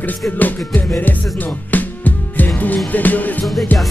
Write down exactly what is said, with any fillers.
Crees que es lo que te mereces, no. En tu interior es donde ya